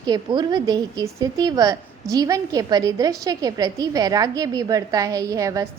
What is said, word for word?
के पूर्व देह की स्थिति व जीवन के परिदृश्य के प्रति वैराग्य भी बढ़ता है। यह अवस्था